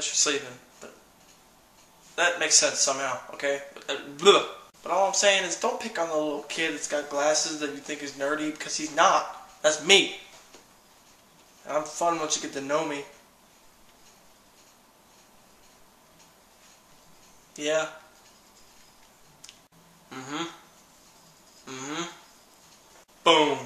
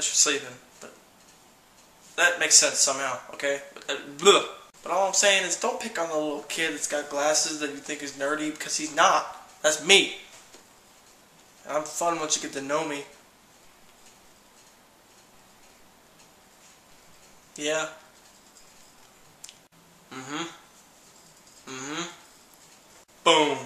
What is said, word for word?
She's sleeping, but that makes sense somehow, okay? But, uh, but all I'm saying is don't pick on the little kid that's got glasses that you think is nerdy, because he's not. That's me. And I'm fun once you get to know me. Yeah. Mm-hmm. Mm-hmm. Boom.